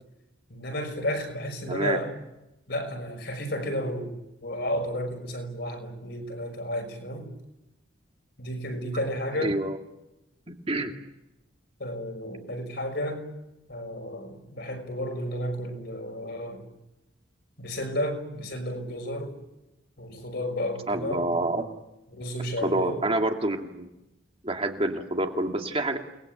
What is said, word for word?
انما الفراخ بحس ان انا، تمام. لا انا خفيفه كده و- واقدر اكل مثلا واحده اتنين تلاته عادي، فاهم؟ دي كده دي تاني حاجه. ايوه. آه، تالت حاجه، آه بحب برضو ان انا اكل آه بسله بسله بالجزر والخضار بقى وكده، الله. رز الخضار وشعريه. انا برضو من- بحب الخضار كله، بس في حاجه